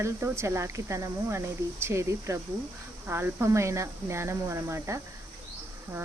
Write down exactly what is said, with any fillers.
మాటలతో చలాకితనము అనేది ఇచ్చేది ప్రభు అల్పమైన జ్ఞానము అన్నమాట.